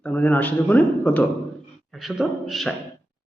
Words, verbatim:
তার মানে আশি দুগুণে কত একশত ষাট।